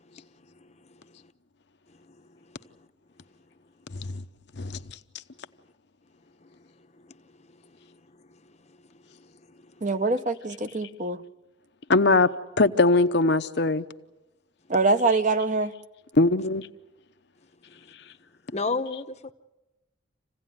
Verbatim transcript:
Yeah, where the fuck is the people? I'm gonna put the link on my story. Oh, that's how they got on her? Mm-hmm. No, what the fuck?